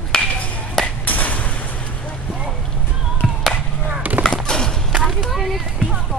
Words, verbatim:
I just finished baseball.